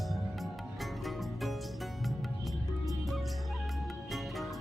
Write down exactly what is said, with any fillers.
(no speech)